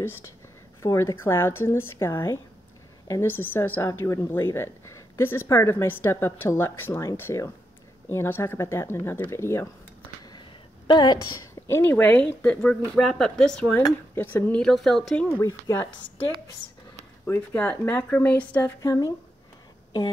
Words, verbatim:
for the clouds in the sky, and this is so soft you wouldn't believe it. This is part of my Step Up to Luxe line too, and I'll talk about that in another video. But anyway, that we're going to wrap up this one. Get some needle felting. We've got sticks. We've got macrame stuff coming.